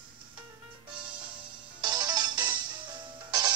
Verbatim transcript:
(no speech)